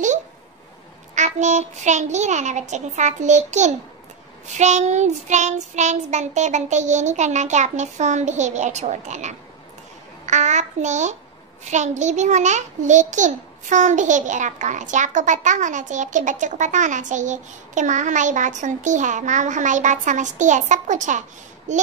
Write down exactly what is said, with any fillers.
आपने फ्रेंडली रहना बच्चे के साथ, लेकिन फ्रेंड्स फ्रेंड्स फ्रेंड्स बनते बनते ये नहीं करना कि आपने फर्म बिहेवियर छोड़ देना। आपने फ्रेंडली भी होना है, लेकिन फर्म बिहेवियर आपका होना चाहिए। आपको पता होना चाहिए, आपके बच्चे को पता होना चाहिए कि माँ हमारी बात सुनती है, माँ हमारी बात समझती है, सब कुछ है,